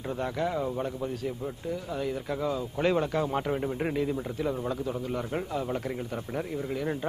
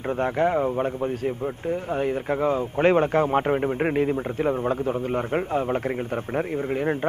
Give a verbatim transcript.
வழக்கு பதிவு செய்யப்பட்டு இதற்காக கொலை வழக்காக மாற்ற வேண்டும் என்று நீதிமன்றத்தில் அவர் வழக்கு தொடர்ந்துள்ளார்கள் வழக்கறிஞர் தரப்பினர். இவர்கள் ஏனென்றால்